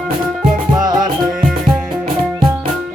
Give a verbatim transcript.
(no speech)